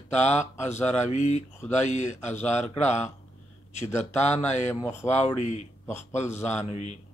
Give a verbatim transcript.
تا ازاروي خدای ازار کړه چې د تا نه یې مخ واوړي په خپل ځان وي.